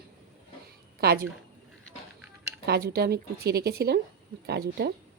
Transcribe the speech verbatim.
কাজু কাজুটা আমি কুচিয়ে রেখেছিলাম, কাজুটা